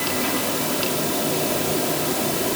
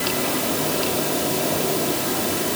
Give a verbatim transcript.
(no speech)